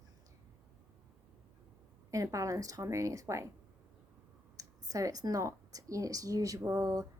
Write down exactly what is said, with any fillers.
in a balanced, harmonious way. So it's not, you know, its usual